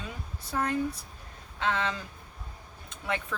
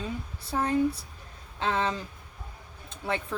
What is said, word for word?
signs. Um, like for